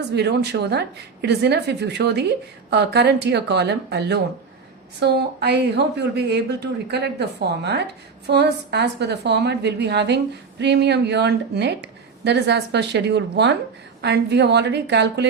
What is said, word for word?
We don't show that. It is enough if you show the uh, current year column alone. So I hope you will be able to recollect the format. First, as per the format, we'll be having premium earned net. That is as per schedule one, and we have already calculated